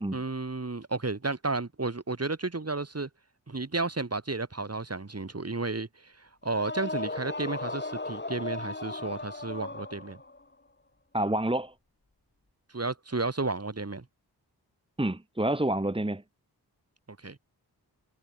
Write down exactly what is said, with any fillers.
嗯, 嗯 ，OK， 但当然我我觉得最重要的是，你一定要先把自己的跑道想清楚，因为，呃，这样子你开的店面它是实体店面还是说它是网络店面？啊，网络，主要主要是网络店面。嗯，主要是网络店面。OK，